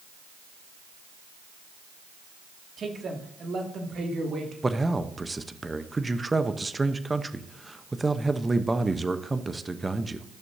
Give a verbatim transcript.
Take them and let them brave your wake. But how, persisted Barry, could you travel to strange country without heavenly bodies or a compass to guide you?